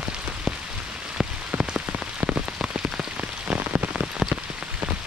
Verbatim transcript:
(no speech)